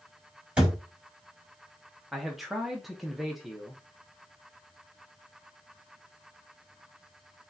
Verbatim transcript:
I have tried to convey to you